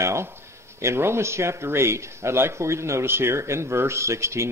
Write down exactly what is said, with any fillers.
Now, in Romans chapter eight, I'd like for you to notice here in verse sixteen.